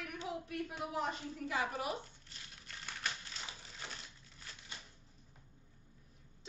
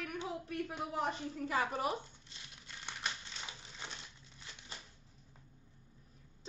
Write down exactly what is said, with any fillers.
Braden Holtby for the Washington Capitals.